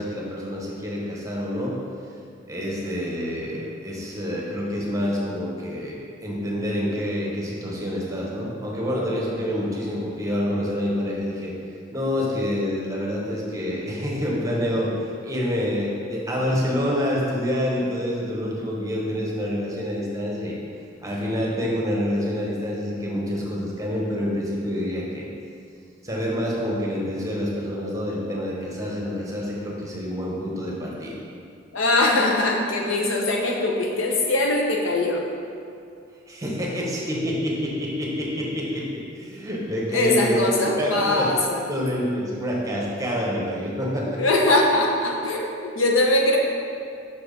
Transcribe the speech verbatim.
si la persona se quiere casar o no, este, es, eh, creo que es más como que entender en qué, en qué situación estás, ¿no? Aunque bueno, también eso tiene muchísimo, porque yo alguna vez a mi pareja dije, no, es que la verdad es que yo planeo irme de- a Barcelona a estudiar y todo eso, pero lo último que quiero tener es una relación a distancia y al final tengo una relación a distancia, así que muchas cosas cambian, pero en principio yo diría que saber más como que la intención de las personas, ¿no? Del tema de casarse, no casarse, creo que sería un buen punto de partida. Ah, qué risa, o sea que escupiste el cielo y te cayó. Sí. Me Esas cayó cosas pasan. todo el- una cascada me cayó. Yo también creo